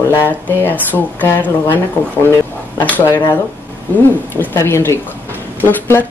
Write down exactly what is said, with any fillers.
chocolate, azúcar, lo van a componer a su agrado. Mm, está bien rico. Los platos